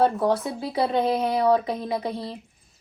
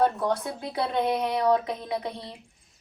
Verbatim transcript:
पर गॉसिप भी कर रहे हैं और कहीं ना कहीं